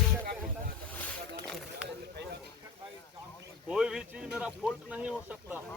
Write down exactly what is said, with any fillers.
कोई भी चीज मेरा फॉल्ट नहीं हो सकता।